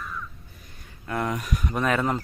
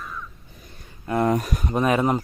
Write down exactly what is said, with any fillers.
അപ്പോൾ നേരെ നമുക്ക്